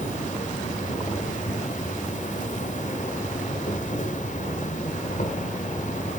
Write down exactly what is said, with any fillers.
(no speech)